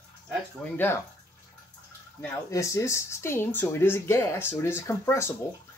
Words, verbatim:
That's going down. Now, this is steam, so it is a gas, so it is a compressible.